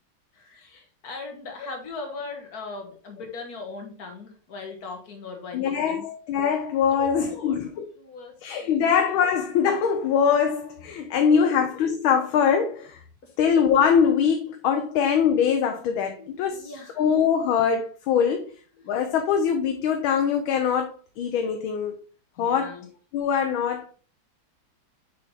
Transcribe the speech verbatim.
And have you ever uh, bitten your own tongue while talking or while Yes, eating? that was Oh God, worst thing. that was the worst. And you have to suffer till one week or ten days after that. It was Yeah. so hurtful. Well, suppose you bit your tongue, you cannot eat anything hot. Yeah. You are not